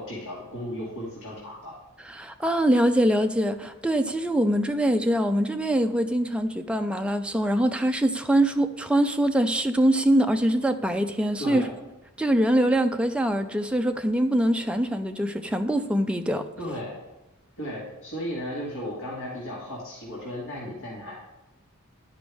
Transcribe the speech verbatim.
这条公路又恢复正常了。啊，了解了解。对，其实我们这边也这样，我们这边也会经常举办马拉松，然后它是穿梭穿梭在市中心的，而且是在白天，所以说对这个人流量可想而知，所以说肯定不能全权的，就是全部封闭掉。对对，所以呢，就是我刚才比较好奇，我说那你在哪